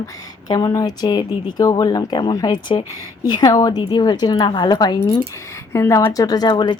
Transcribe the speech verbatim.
কেমন হয়েছে, দিদিকেও বললাম কেমন হয়েছে, ও দিদি বলছিল না ভালো হয়নি, কিন্তু আমার ছোটো যা বলেছে